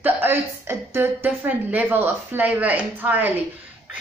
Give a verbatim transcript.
the oats a different level of flavor entirely.